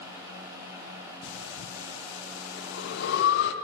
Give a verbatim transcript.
(no speech)